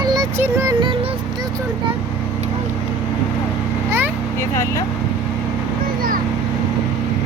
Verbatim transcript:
የት አለ?